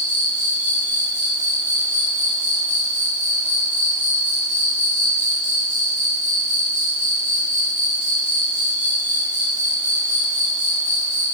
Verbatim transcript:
(no speech)